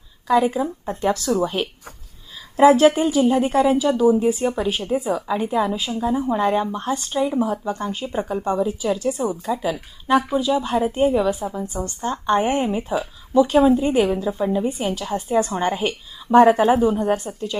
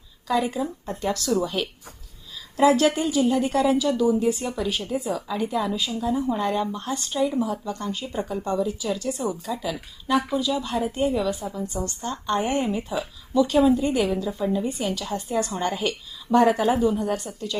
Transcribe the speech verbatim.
कार्यक्रम अद्याप सुरू आहे. राज्यातील जिल्हाधिकाऱ्यांच्या दोन दिवसीय परिषदेचं आणि त्या अनुषंगानं होणाऱ्या महास्ट्राईड महत्वाकांक्षी प्रकल्पावरील चर्चेचं उद्घाटन नागपूरच्या भारतीय व्यवस्थापन संस्था आय आय एम इथं मुख्यमंत्री देवेंद्र फडणवीस यांच्या हस्ते आज होणार आहे. भारताला दोन हजार सत्तेचाळीस